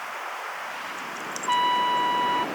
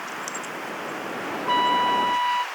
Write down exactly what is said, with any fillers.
(no speech)